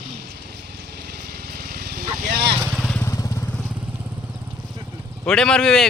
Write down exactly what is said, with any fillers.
उडे मार विवेक.